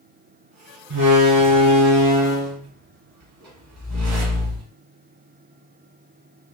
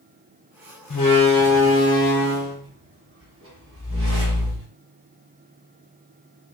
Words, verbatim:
(no speech)